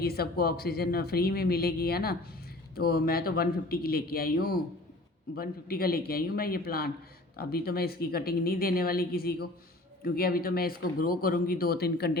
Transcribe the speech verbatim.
ये सबको oxygen free में मिलेगी, है ना। तो मैं तो वन फिफ्टी की लेके आई हूँ, वन फिफ्टी का लेके आई हूँ मैं ये प्लांट। अभी तो मैं इसकी कटिंग नहीं देने वाली किसी को, क्योंकि अभी तो मैं इसको ग्रो करूँगी दो तीन घंटे